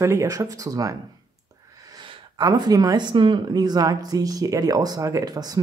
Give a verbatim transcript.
völlig erschöpft zu sein. Aber für die meisten, wie gesagt, sehe ich hier eher die Aussage etwas